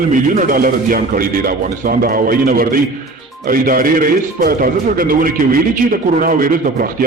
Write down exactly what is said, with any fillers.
میلیونه ډالر زیان کړی دی. د افغانستان د هوایي نوردۍ ادارې رئیس په تازه څرګندونه کې ویلي چې د کورونا وایرس د پراختیا